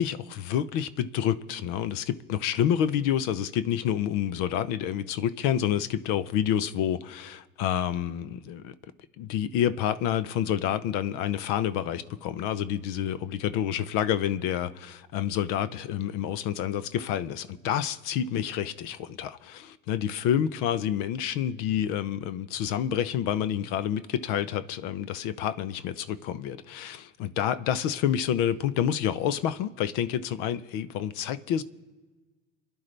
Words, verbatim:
Ich auch wirklich bedrückt, ne? Und es gibt noch schlimmere Videos. Also, es geht nicht nur um um Soldaten, die da irgendwie zurückkehren, sondern es gibt ja auch Videos, wo, ähm, die Ehepartner von Soldaten dann eine Fahne überreicht bekommen, ne? Also, die diese obligatorische Flagge, wenn der, ähm, Soldat im im Auslandseinsatz gefallen ist. Und das zieht mich richtig runter. Ne, die filmen quasi Menschen, die, ähm, ähm, zusammenbrechen, weil man ihnen gerade mitgeteilt hat, ähm, dass ihr Partner nicht mehr zurückkommen wird. Und da das ist für mich so der Punkt, da muss ich auch ausmachen, weil ich denke zum einen: „Ey, warum zeigt ihr